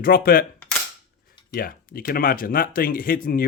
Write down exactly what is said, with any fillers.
drop it. Yeah, you can imagine that thing hitting you